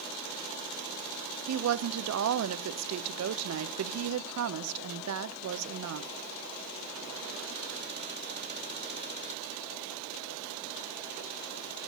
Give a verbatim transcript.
He wasn't at all in a fit state to go tonight, but he had promised, and that was enough.